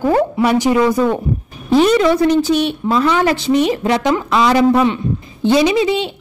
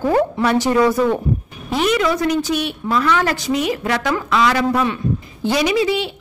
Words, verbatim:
కు మంచి రోజు. ఈ రోజు నుంచి మహాలక్ష్మి వ్రతం ఆరంభం. ఎనిమిది